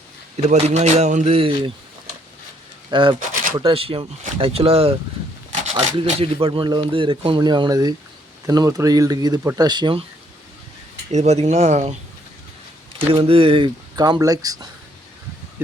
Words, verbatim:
இது பார்த்திங்கன்னா இதான் வந்து பொட்டாசியம். ஆக்சுவலாக அக்ரிகல்ச்சர் டிபார்ட்மெண்ட்டில் வந்து ரெக்கமெண்ட் பண்ணி வாங்கினது. தென்னை மரத்தோட ஈல்டுக்கு இது பொட்டாசியம். இது பார்த்திங்கன்னா இது வந்து காம்ப்ளெக்ஸ்.